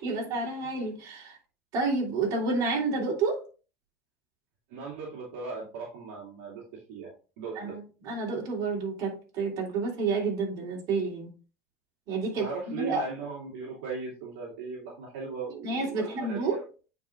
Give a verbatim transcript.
يبقى سعرها عالي. طيب و طب والنعام ده دُقته؟ النعام دقته بس لأ الصراحة ما ما دوستش فيه يعني، دُقت بس. أنا أنا دُقته برضه كانت تجربة سيئة جدًا بالنسبة لي يعني، يعني دي ما كانت أعرفش ليه مع إنهم بيقولوا كويس ومش عارف إيه ولحمة حلوة ناس وأنا ما باتحبه؟